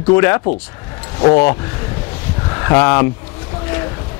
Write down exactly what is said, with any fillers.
good apples, or um,